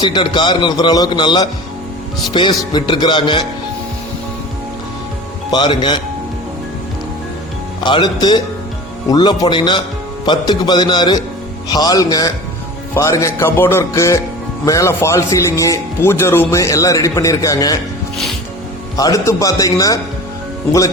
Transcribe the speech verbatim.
Seated car நிறுத்துற அளவுக்கு நல்லா ஸ்பேஸ் விட்டுருக்குறாங்க பாருங்க. அடுத்து உள்ள போனீங்கன்னா பத்துக்கு பதினாறு ஹாலுங்க பாருங்க. கபோர்டு ஒர்க்கு, மேல ஃபால் சீலிங்கு, பூஜை ரூமு எல்லாம் ரெடி பண்ணியிருக்காங்க. அடுத்து பாத்தீங்கன்னா உங்களுக்கு